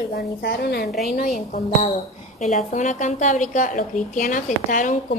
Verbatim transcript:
se organizaron en reinos y en condados. En la zona cantábrica, los cristianos aceptaron como